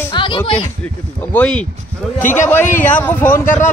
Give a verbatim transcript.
वही ठीक है भाई, आपको फोन कर रहा